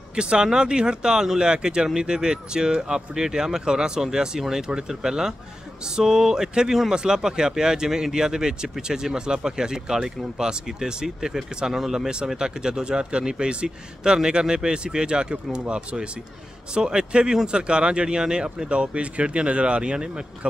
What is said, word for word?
ਕਿਸਾਨਾਂ ਦੀ ਹੜਤਾਲ ਨੂੰ ਲੈ ਕੇ ਜਰਮਨੀ ਦੇ ਵਿੱਚ ਅਪਡੇਟ ਆ। ਮੈਂ ਖਬਰਾਂ ਸੁਣ ਰਿਹਾ ਸੀ ਹੁਣੇ ਥੋੜ੍ਹੇ ਚਿਰ ਪਹਿਲਾਂ। ਸੋ ਇੱਥੇ ਵੀ ਹੁਣ ਮਸਲਾ ਭਖਿਆ ਪਿਆ, ਜਿਵੇਂ ਇੰਡੀਆ ਦੇ ਵਿੱਚ ਪਿੱਛੇ ਜੇ ਮਸਲਾ ਭਖਿਆ ਸੀ, ਕਾਲੇ ਕਾਨੂੰਨ ਪਾਸ ਕੀਤੇ ਸੀ ਅਤੇ ਫਿਰ ਕਿਸਾਨਾਂ ਨੂੰ ਲੰਮੇ ਸਮੇਂ ਤੱਕ ਜਦੋਜਹਿਦ ਕਰਨੀ ਪਈ ਸੀ, ਧਰਨੇ ਕਰਨੇ ਪਏ ਸੀ, ਫਿਰ ਜਾ ਕੇ ਉਹ ਕਾਨੂੰਨ ਵਾਪਸ ਹੋਏ ਸੀ। ਸੋ ਇੱਥੇ ਵੀ ਹੁਣ ਸਰਕਾਰਾਂ ਜਿਹੜੀਆਂ ਨੇ ਆਪਣੇ ਦਾਅ ਪੇਚ ਖੇਡਦੀਆਂ ਨਜ਼ਰ ਆ ਰਹੀਆਂ ਨੇ। ਮੈਂ